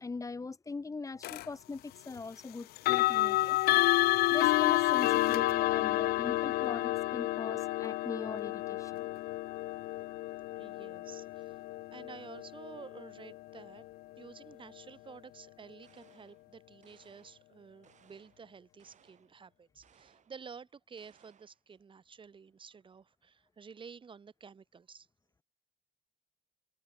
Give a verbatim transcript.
And I was thinking natural cosmetics are also good for teenagers. They're skin sensitive and uh, chemical products can cause acne or irritation. Yes, and I also uh, read that using natural products early can help the teenagers uh, build the healthy skin habits. They learn to care for the skin naturally instead of relying on the chemicals.